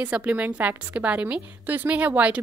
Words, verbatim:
Supplement facts के बारे में। तो इसमें है विटामिन